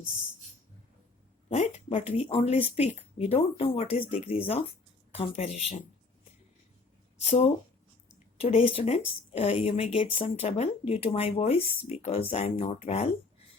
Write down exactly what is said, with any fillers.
right? But we only speak. We don't know what is degrees of comparison. So today, students, uh, you may get some trouble due to my voice because I am not well.